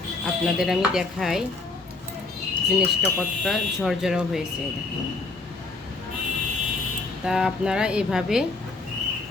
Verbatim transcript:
আপনাদের আমি দেখাই জিনিসটা কতটা ঝরঝরা হয়েছে। তা আপনারা এভাবে